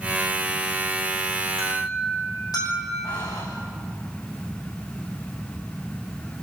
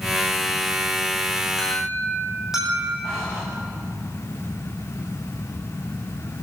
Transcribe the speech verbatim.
(no speech)